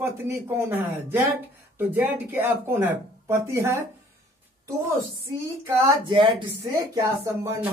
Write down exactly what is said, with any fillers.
पत्नी कौन है? जेठ। तो जेठ के अब कौन है? पति है। तो सी का जेठ से क्या संबंध